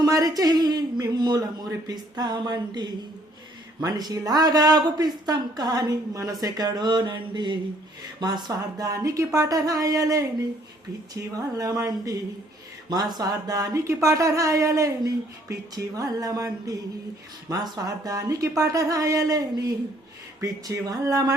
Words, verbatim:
మరిచి మిమ్ముల మురిపిస్తామండి, మనిషిలాగా గుపిస్తాం కానీ మనసెక్కడోనండి, మా స్వార్థానికి పాట రాయలేని పిచ్చి వాళ్ళమండి, మా స్వార్థానికి పాట రాయలేని పిచ్చి వాళ్ళమండి, మా స్వార్థానికి పాట రాయలేని పిచ్చి వాళ్ళమండి.